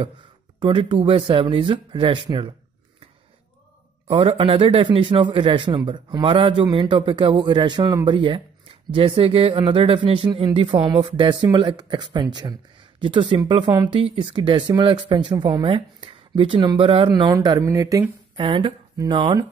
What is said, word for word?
twenty-two by seven is rational. और another definition of irrational number, हमारा जो main topic है वो इरेशनल नंबर ही है। जैसे कि another definition in the form of decimal expansion, जो तो सिंपल फॉर्म थी इसकी डेसिमल एक्सपेंशन फॉर्म है, which number are non terminating and non